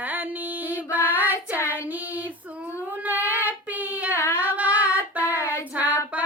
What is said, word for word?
नी बचनी सुन पियवा त झापा